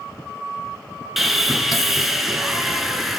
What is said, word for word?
(no speech)